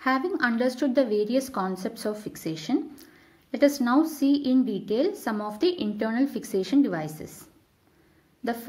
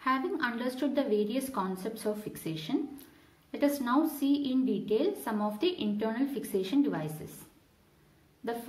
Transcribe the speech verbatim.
Having understood the various concepts of fixation, let us now see in detail some of the internal fixation devices. The